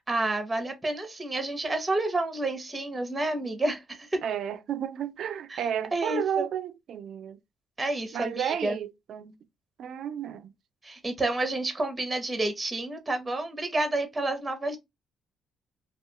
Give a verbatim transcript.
Ah, vale a pena sim. A gente é só levar uns lencinhos, né, amiga? É, é É só levar isso. uns lencinhos. É isso, Mas é amiga. isso. Uhum. Então a gente combina direitinho, tá bom? Obrigada aí pelas novas